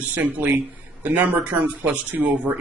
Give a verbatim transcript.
simply the number terms plus two over